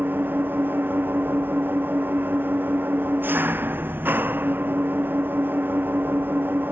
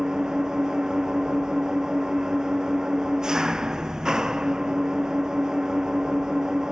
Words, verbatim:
(no speech)